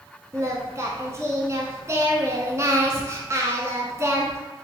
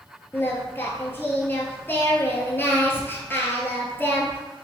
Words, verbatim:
Look at the Tina, they're really nice. I love them.